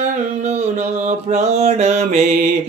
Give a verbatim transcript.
నన్ను నా ప్రాణమే